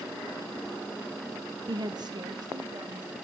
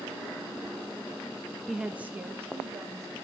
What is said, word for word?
He had scarcely done so